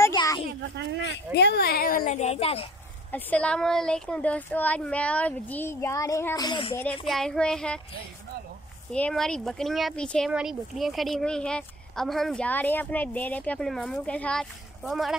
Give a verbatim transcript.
क्या है चल। अस्सलाम वालेकुम दोस्तों, आज मैं और जी जा रहे हैं अपने डेरे पे आए हुए हैं। ये हमारी बकरियां, पीछे हमारी बकरियां खड़ी हुई हैं। अब हम जा रहे हैं अपने डेरे पे अपने मामू के साथ। वो हमारा